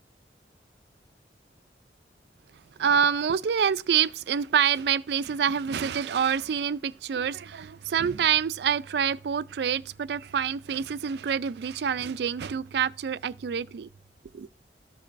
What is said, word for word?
Uh, mostly landscapes inspired by places I have visited or seen in pictures. Sometimes I try portraits, but I find faces incredibly challenging to capture accurately.